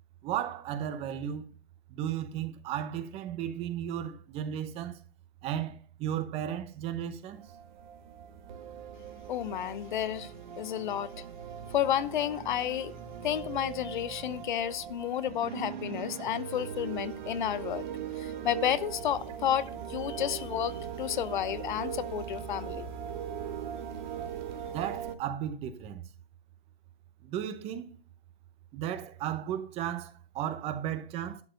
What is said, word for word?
What other value do you think are different between your generations and your parents' generations? Oh man, there is a lot. For one thing, I think my generation cares more about happiness and fulfillment in our work. My parents thought thought you just worked to survive and support your family. That's a big difference. Do you think that's a good chance or a bad chance?